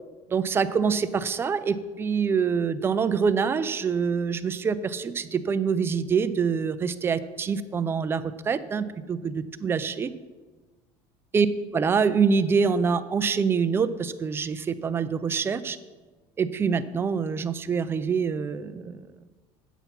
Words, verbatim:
Donc ça a commencé par ça et puis, heu, dans l'engrenage, heu, je me suis aperçue que c'était pas une mauvaise idée de rester active pendant la retraite, hein, plutôt que de tout lâcher et voilà, une idée en a enchaîné une autre parce que j'ai fait pas mal de recherches et puis maintenant, heu, j'en suis arrivée, heu